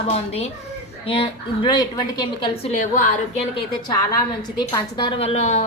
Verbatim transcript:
బాగుంది. ఇందులో ఎటువంటి కెమికల్స్ లేవు, ఆరోగ్యానికి అయితే చాలా మంచిది. పంచదార వల్ల